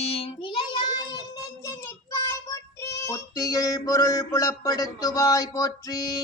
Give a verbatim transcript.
புத்தியில் பொருள் புலப்படுத்துவாய் போற்றி.